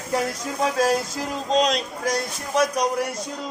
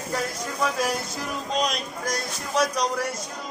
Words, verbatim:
ऐंशी रुपये, ब्याऐंशी रुपये, त्र्याऐंशी रुपये, चौऱ्याऐंशी रुपये.